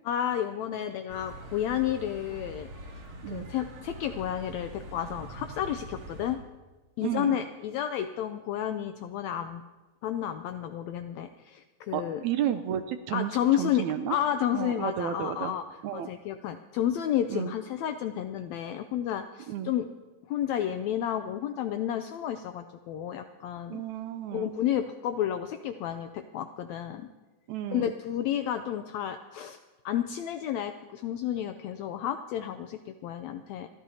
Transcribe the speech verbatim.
아, 요번에 내가 고양이를, 그 새, 새끼 고양이를 데리고 와서 합사를 시켰거든? 응. 이전에, 이전에 있던 고양이 저번에 안 봤나 안 봤나 모르겠는데, 어, 그, 이름이 뭐였지? 아, 점수, 점순이. 점순이었나? 아, 어, 점순이 맞아, 맞아. 맞아, 아, 맞아. 아, 어, 맞아. 기억한. 점순이 지금 한 응, 세 살쯤 됐는데, 혼자, 응, 좀, 혼자 예민하고, 혼자 맨날 숨어 있어가지고, 약간, 조금 응, 분위기 바꿔보려고 새끼 고양이 데리고 왔거든. 근데 응, 둘이가 좀 잘 안 친해지네. 정순이가 계속 하악질하고 새끼 고양이한테.